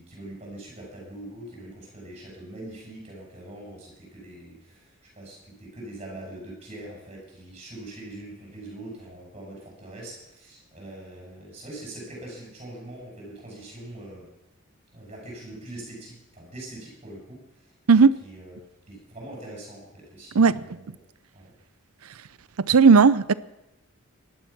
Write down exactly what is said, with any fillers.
qui veulent lui peindre des super tableaux, qui veulent lui construire des châteaux magnifiques, alors qu'avant c'était que des, je crois, c'était que des amas de, de pierres en fait, qui chevauchaient les unes contre les autres, un peu en mode forteresse. Euh, c'est vrai que c'est cette capacité de changement, en fait, de transition euh, vers quelque chose de plus esthétique, enfin d'esthétique pour le coup, mmh. qui, euh, qui est vraiment intéressant en fait aussi. Ouais. Ouais. Absolument.